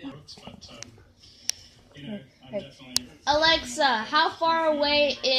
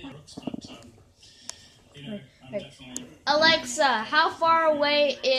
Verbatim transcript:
Alexa, how far away is